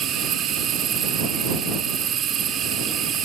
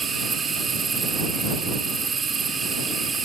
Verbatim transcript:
(no speech)